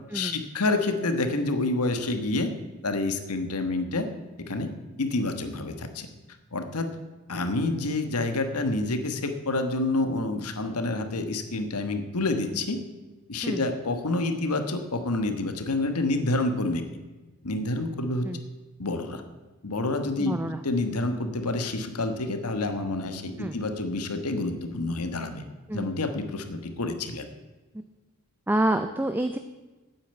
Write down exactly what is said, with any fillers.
হু, হু। শিক্ষার ক্ষেত্রে দেখেন যে ওই বয়সে গিয়ে তার এই স্ক্রিন টাইমিংটা এখানে ইতিবাচকভাবে থাকছে। অর্থাৎ আমি যে জায়গাটা নিজেকে সেভ করার জন্য ও সন্তানের হাতে স্ক্রিন টাইমিং তুলে দিচ্ছি, হুম, সেটা কখনো ইতিবাচক, কখনো নেতিবাচক। এবং এটা নির্ধারণ করবে কে? নির্ধারণ করবে হুম। হচ্ছে বড়রা। বড়রা যদি বড়রা। এটা নির্ধারণ করতে পারে শিশুকাল থেকে তাহলে আমার মনে হয় সেই হুম, ইতিবাচক বিষয়টাই গুরুত্বপূর্ণ হয়ে দাঁড়াবে। হুম, যেমনটি আপনি প্রশ্নটি করেছিলেন। হুম। আ তো এই যে